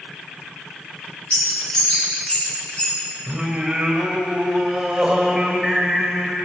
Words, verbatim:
(no speech)